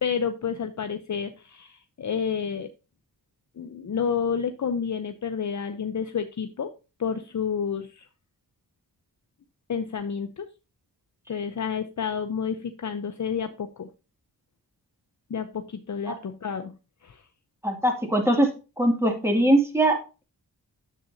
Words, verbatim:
pero pues al parecer eh, no le conviene perder a alguien de su equipo por sus pensamientos. Entonces ha estado modificándose de a poco, de a poquito le ha tocado. Fantástico. Entonces, con tu experiencia,